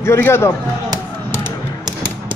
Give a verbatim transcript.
Gheorghe Adam.